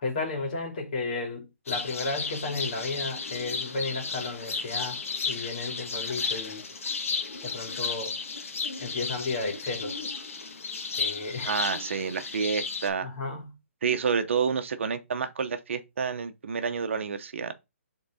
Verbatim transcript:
Pues dale, mucha gente que la primera vez que están en la vida es venir acá a la universidad y vienen de pueblito y de pronto empiezan vida de excesos. Eh, Ah, sí, la fiesta. ajá. Sí, sobre todo uno se conecta más con la fiesta en el primer año de la universidad.